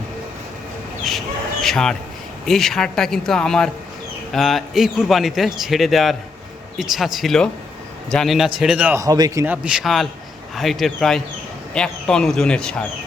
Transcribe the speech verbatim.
ষাঁড়। এই ষাঁড়টা কিন্তু আমার এই কুরবানিতে ছেড়ে দেওয়ার ইচ্ছা ছিল, জানি না ছেড়ে দেওয়া হবে কি না। বিশাল হাইটের, প্রায় এক টন ওজনের ষাঁড়।